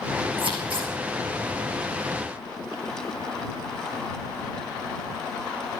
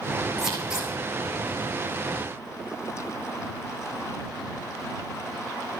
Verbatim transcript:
(no speech)